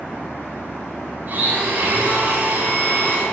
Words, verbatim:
(no speech)